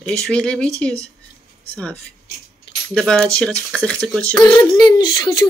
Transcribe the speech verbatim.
غير شويه اللي بغيتي صافي. دابا هادشي غتفقسي اختك وهادشي قربنا نشكو